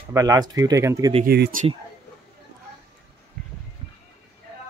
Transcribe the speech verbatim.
আবার লাস্ট ভিউটা এখান থেকে দেখিয়ে দিচ্ছি।